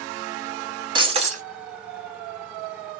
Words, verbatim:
(no speech)